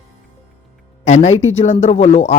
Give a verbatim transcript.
N I T Jalandhar ਵੱਲੋਂ